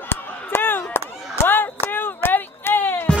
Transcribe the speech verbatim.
two, one, two, ready, and